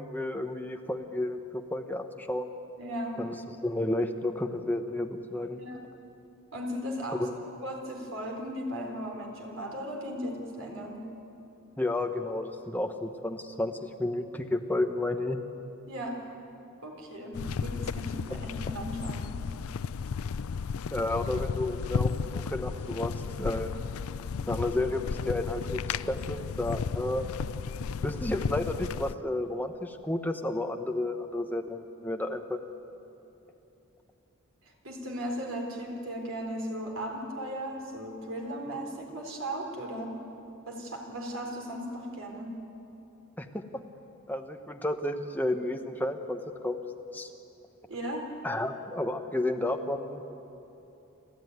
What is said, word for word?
will, irgendwie Folge für Folge anzuschauen, ja. dann ist das so eine leicht lockere Serie sozusagen. Ja. Und sind das auch so kurze Folgen wie bei How I Met Your Mother oder gehen die etwas länger? Ja, genau, das sind auch so zwanzig-minütige Folgen, meine ich. Ja, okay. Das kann ich mir echt anschauen. Ja, oder wenn du mehr auf der Suche nach sowas, äh, nach einer Serie bist, die einen halt nicht kennt, da äh, wüsste ich jetzt leider nicht, was äh, romantisch gut ist, aber andere, andere Serien mir da einfach. Bist du mehr so der Typ, der gerne so Abenteuer, so Thriller-mäßig was schaut, oder was, scha was schaust du sonst noch gerne? Also ich bin tatsächlich ein Riesenfan von Sitcoms. Ja? Aber abgesehen davon